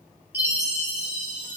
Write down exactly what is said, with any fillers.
(no speech)